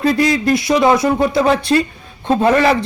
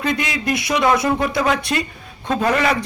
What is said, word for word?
প্রকৃতির দৃশ্য দর্শন করতে পারছি, খুব ভালো লাগছে।